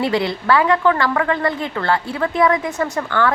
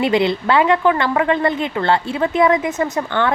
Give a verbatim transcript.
എന്നിവരിൽ bank account നമ്പറുകൾ നൽകിയിട്ടുള്ള ഇരുപത്തിയാറ് ദശാംശം ആറ്